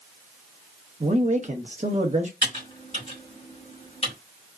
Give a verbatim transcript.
When he awakens, still no adventure.